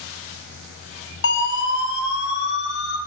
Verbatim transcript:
(no speech)